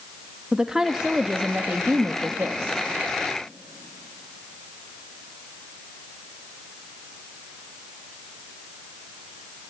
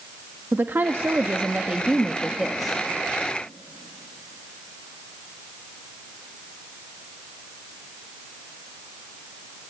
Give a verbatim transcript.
So the kind of syllogism that they do make is this.